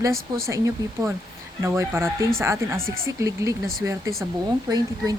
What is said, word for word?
Bless po sa inyo people. Naway parating sa atin ang siksik liglig na swerte sa buong twenty twenty.